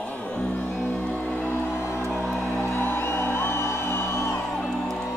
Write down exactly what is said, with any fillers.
Tomorrow.